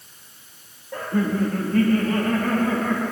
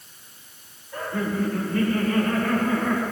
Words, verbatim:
(no speech)